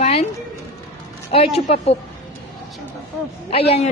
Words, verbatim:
One or chupapup? Chupapup. Ayan yun.